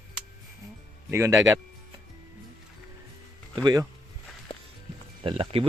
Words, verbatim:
Ligon dagat. Tuboy oh. Lalaki boy.